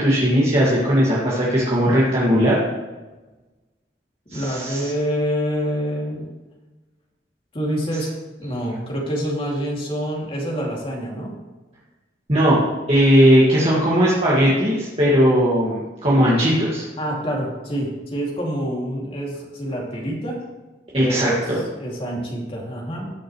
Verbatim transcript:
Sushimi se hace con esa pasta que es como rectangular. La de... Tú dices, no, creo que esos más bien son, esa es la lasaña, ¿no? No, eh, que son como espaguetis, pero como anchitos. Ah, claro, sí, sí, es como un, es, sí, la tirita, pero Exacto. es, es anchita, ajá.